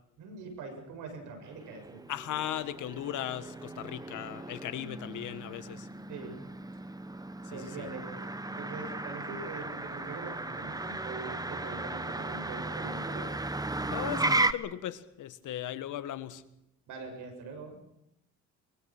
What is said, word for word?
Mm, y países como de Centroamérica, eso. Ajá, de que Honduras, Costa Rica, el Caribe también a veces. Sí, Sí, sí, pues sí. fíjate, pues de esos países te, te consigo recomendaciones o te podría recomendar alguno que otro. No, sí, no te preocupes. Este, ahí luego hablamos. Vale, ok, hasta luego.